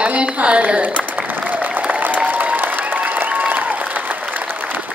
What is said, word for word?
Evan Carter.